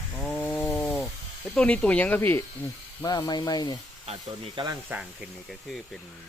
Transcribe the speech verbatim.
โอ้ไอตัวนี้ตัวยังครับพี่มาไม่ไม่เนี่ยอ่าตัวนี้กำลังสร้างขึ้นนี่ก็คือเป็น